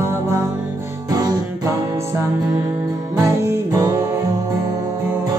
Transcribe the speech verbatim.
Habang ang pangsang may mo